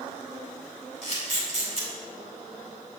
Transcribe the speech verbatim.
(no speech)